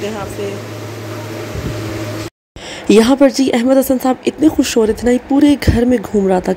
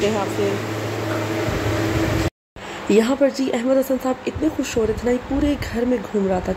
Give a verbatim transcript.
आपसे यहाँ पर जी अहमद हसन साहब इतने खुश हो रहे थे ना, पूरे घर में घूम रहा था